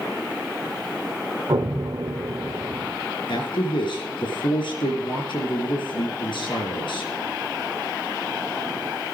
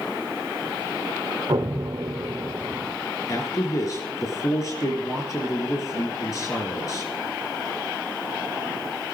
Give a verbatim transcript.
After this, the four stood watching the little fleet in silence.